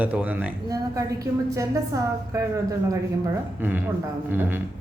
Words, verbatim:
തോന്നുന്നേ കഴിക്കുമ്പോൾ ചില കഴിക്കുമ്പോൾ ഉണ്ടാകുന്നുണ്ട്.